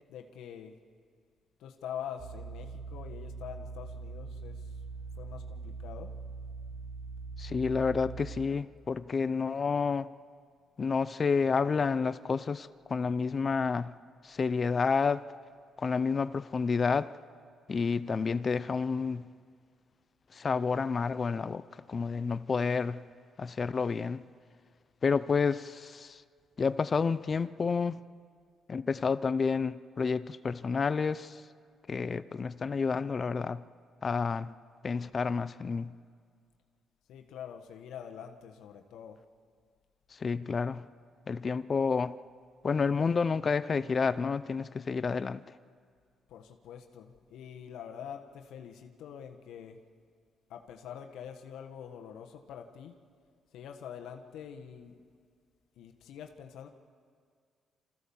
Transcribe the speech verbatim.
de que tú estabas en México y ella estaba en Estados Unidos, es, fue más complicado. Sí, la verdad que sí, porque no, no se hablan las cosas con la misma seriedad, con la misma profundidad y también te deja un sabor amargo en la boca, como de no poder hacerlo bien. Pero pues ya ha pasado un tiempo, he empezado también proyectos personales que pues me están ayudando, la verdad, a pensar más en mí. Sí, claro, seguir adelante sobre todo. Sí, claro. El tiempo, bueno, el mundo nunca deja de girar, ¿no? Tienes que seguir adelante. Por supuesto. Y la verdad te felicito en que a pesar de que haya sido algo doloroso para ti, sigas adelante y, y sigas pensando